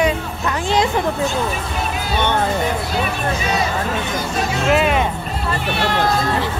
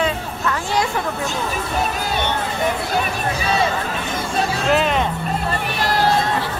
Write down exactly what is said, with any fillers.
강의에서도 보고. 예.